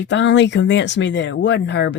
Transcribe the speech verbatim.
He finally convinced me that it wasn't her, but